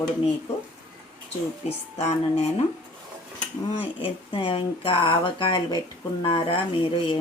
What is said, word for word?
ఇప్పుడు మీకు చూపిస్తాను నేను. ఇంకా ఆవకాయలు పెట్టుకున్నారా మీరు?